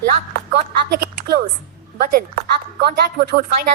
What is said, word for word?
Lock. Got application. Close. Button. App. Contact Muthoot Finance.